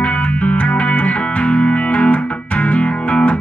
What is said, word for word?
(no speech)